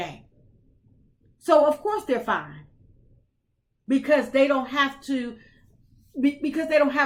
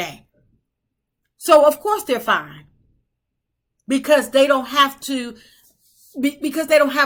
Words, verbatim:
So, of course, they're fine because they don't have to, because they don't have